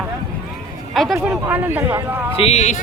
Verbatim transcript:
Ay, ito sino pangalan dalawa? Si